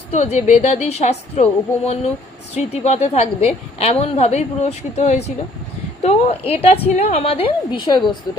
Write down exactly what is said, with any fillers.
যে বেদাদি শাস্ত্র উপমন্যু স্মৃতিপথে থাকবে এমনভাবেই পুরস্কৃত হয়েছিল। তো এটা ছিল আমাদের বিষয়বস্তুটা।